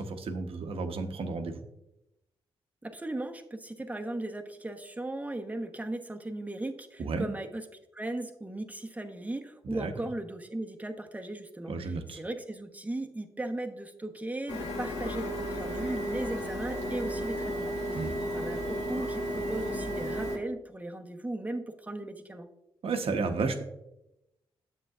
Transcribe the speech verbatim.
sans forcément beso avoir besoin de prendre rendez-vous? Absolument, je peux te citer par exemple des applications et même le carnet de santé numérique Ouais, comme My Hospice Friends ou Mixi Family ou encore d'accord. le dossier médical partagé justement. Ouais, je C'est note. vrai que ces outils, ils permettent de stocker, de partager les comptes rendus, les examens et aussi les traitements. Mmh. Tu en as beaucoup qui proposent aussi des rappels pour les rendez-vous ou même pour prendre les médicaments. Ouais, ça a l'air vache